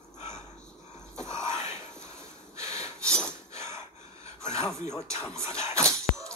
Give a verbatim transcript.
We'll have your tongue for that.